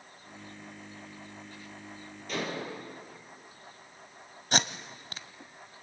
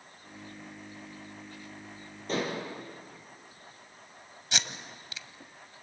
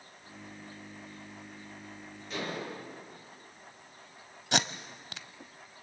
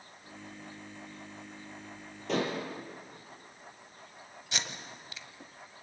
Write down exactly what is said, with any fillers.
(no speech)